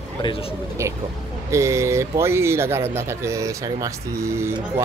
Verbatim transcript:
preso subito. Ecco. E poi la gara è andata che siamo rimasti in